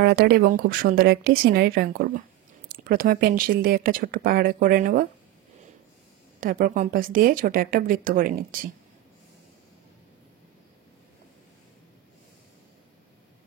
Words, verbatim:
তাড়াতাড়ি এবং খুব সুন্দর একটি সিনারি ড্রয়িং করব। প্রথমে পেন্সিল দিয়ে একটা ছোট্ট পাহাড় করে নেব, তারপর কম্পাস দিয়ে ছোট একটা বৃত্ত করে নিচ্ছি।